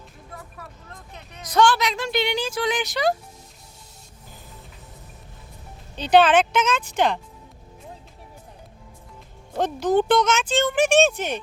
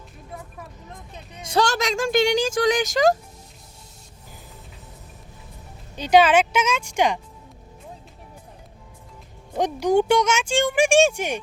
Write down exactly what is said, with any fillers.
সব একদম টেনে নিয়ে চলে এসো। এটা আর একটা গাছটা, ও দুটো গাছই উপড়ে দিয়েছে।